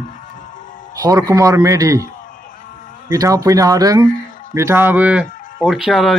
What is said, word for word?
हरकुमार मेधि बिथाङा फैनो हादों बिथाङाबो अरखियारि